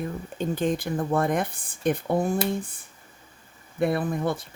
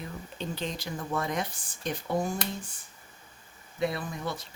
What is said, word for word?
You engage in the what ifs, if onlys. They only hold you